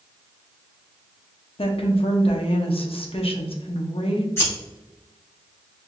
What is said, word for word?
That confirmed Diana's suspicions and Ray